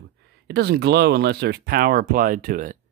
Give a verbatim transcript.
It doesn't glow unless there's power applied to it.